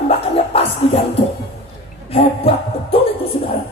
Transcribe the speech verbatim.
Makanya pasti gantung. Hebat betul itu saudara.